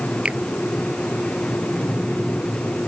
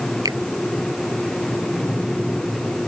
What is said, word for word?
(no speech)